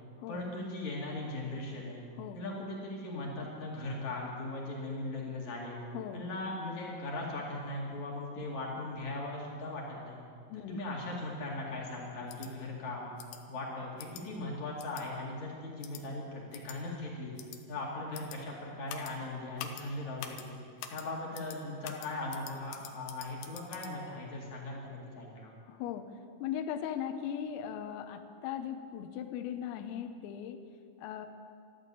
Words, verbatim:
हो. परंतु जी येणारी जनरेशन आहे, हो. तिला कुठेतरी जे म्हणतात ना घरकाम किंवा जे नवीन लग्न झाले, हो. त्यांना म्हणजे करावंच वाटत नाही किंवा मग ते वाटून घ्यावं सुद्धा वाटत नाही. तर हं. तुम्ही अशा जोडप्यांना काय सांगताल, की घरकाम, वाटप हे किती महत्त्वाचं आहे आणि जर ती जिम्मेदारी प्रत्येकानंच घेतली, तर आपलं घर कशाप्रकारे आनंदी आणि सुखी राहू शकते? ह्याबाबत अ, तुमचा काय अनुभव आ आ आहे किंवा काय मत आहे? जर सांगाल तर नक्कीच ऐकायला आवडेल. हो. म्हणजे कसं आहे ना, की अ, आत्ता जी पुढच्या पिढीनं आहे ते अ